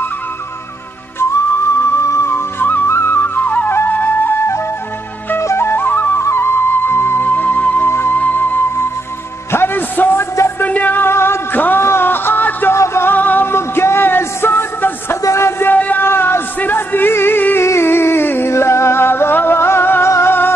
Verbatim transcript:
हर सोच दुनिया खा आजो गाम के सोच सजन जया सिर दी